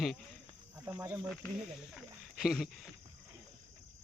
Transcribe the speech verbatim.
आता माझ्या मैत्रिणी झाल्या.